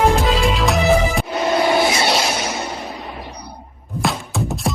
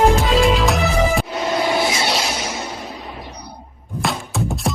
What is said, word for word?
(no speech)